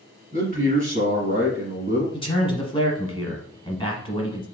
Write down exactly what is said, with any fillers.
Then Peter saw right in a little... He turned to the flare computer and back to what he could